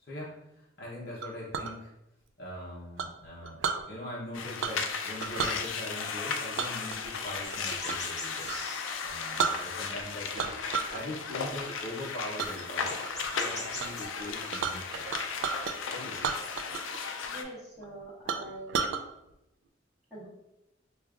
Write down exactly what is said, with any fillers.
So yeah, I think that's what I think. Um, uh, you know, I've noticed that when you exercise, I don't need to fight myself every day. Um, sometimes I feel I just want to overpower myself. So I think this is what do you think? Yes, uh, I agree.